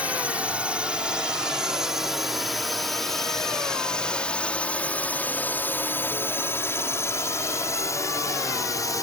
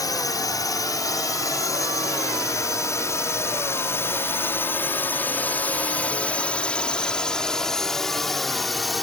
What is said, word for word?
(no speech)